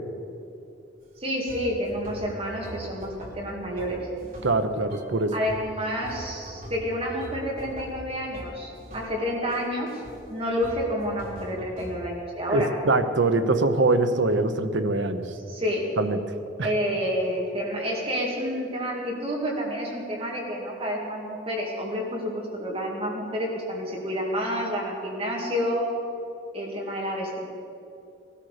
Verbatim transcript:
Sí, sí, tengo más hermanos que son bastante más mayores. Claro, claro, es por eso. Además de que una mujer de treinta y nueve años hace treinta años no luce como una mujer de treinta y nueve años de ahora. Exacto, ahorita son jóvenes todavía los treinta y nueve años. Sí. Totalmente. Eh, es que es un tema de actitud, pero también es un tema de que no cada vez más mujeres, hombres por supuesto, pero cada vez más mujeres pues también se cuidan más, van al gimnasio, el tema de la vestimenta.